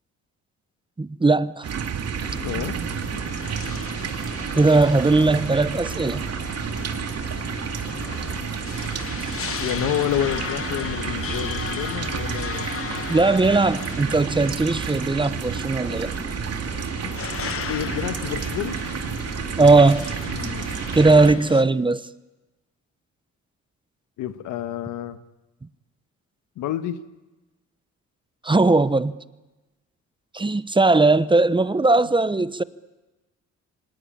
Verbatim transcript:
لا. اوكي. كده فاضل لك ثلاث أسئلة. يعني هو ولا ولا مبابي ولا برشلونة ولا؟ لا بيلعب، انت ما سألتنيش في بيلعب في برشلونة ولا لا. بيلعب في برشلونة؟ اه كده ليك سؤالين بس. يبقى بلدي. هو برضه سهلة، انت المفروض اصلا يتسأل.